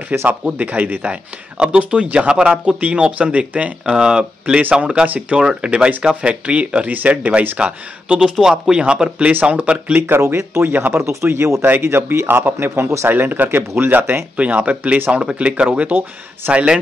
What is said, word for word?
Face आपको दिखाई देता है। अब दोस्तों यहाँ पर आपको तीन ऑप्शन देखते हैं, प्ले साउंड का, सिक्योर डिवाइस का, फैक्ट्री रीसेट डिवाइस का। तो दोस्तों आपको यहाँ पर प्ले साउंड पर क्लिक करोगे तो यहाँ पर दोस्तों ये होता है कि जब भी आप अपने फ़ोन को साइलेंट करके भूल जाते हैं तो यहाँ पर प्ले साउंड पर क्लिक करोगे तो साइलेंट